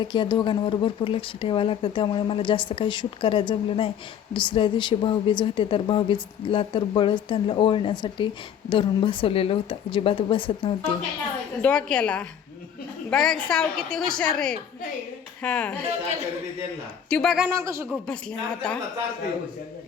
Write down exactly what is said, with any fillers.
की या दोघांवर भरपूर लक्ष ठेवावं लागतं, त्यामुळे मला जास्त काही शूट करायला जमलं नाही. दुसऱ्या दिवशी भाऊबीज होते, तर भाऊबीजला तर बळच त्यांना ओळण्यासाठी धरून बसवलेलं होतं, अजिबात बसत नव्हते डोक्याला. बघा साव किती हुशार आहे. हा ती बघा ना कशी खूप बसले आता.